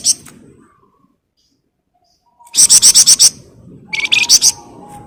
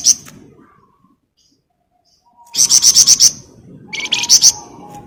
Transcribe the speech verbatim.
(no speech)